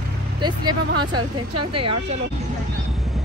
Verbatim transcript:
तो इसलिए हम वहाँ चलते चलते यार चलो।